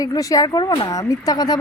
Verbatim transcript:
এগুলো শেয়ার করবো না, মিথ্যা কথা